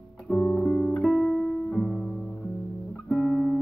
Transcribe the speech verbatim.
(no speech)